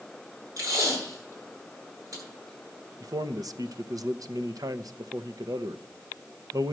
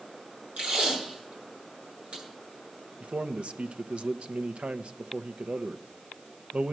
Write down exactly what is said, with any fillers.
He formed this speech with his lips many times before he could utter it.